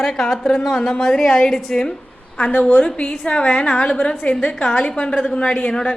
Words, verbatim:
காத்திருந்தோம் அந்த மாதிரி ஆயிடுச்சு. அந்த ஒரு பீஸாவை நாலு பேரும் சேர்ந்து காலி பண்ணுறதுக்கு முன்னாடி என்னோட